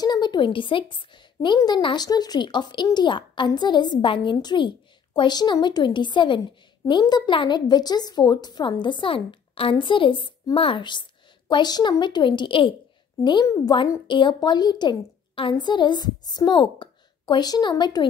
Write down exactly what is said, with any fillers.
Number twenty-six. Name the national tree of India. Answer is banyan tree. Question number twenty-seven. Name the planet which is fourth from the sun. Answer is Mars. Question number twenty-eight. Name one air pollutant. Answer is smoke. Question number twenty.